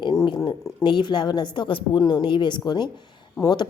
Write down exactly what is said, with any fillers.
మీకు నెయ్యి ఫ్లేవర్ నచ్చితే ఒక స్పూన్ నెయ్యి వేసుకొని మూత